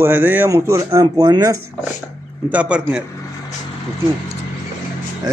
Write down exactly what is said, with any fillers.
وهذايا موتور واحد فاصلة تسعة نتاع بارتنير.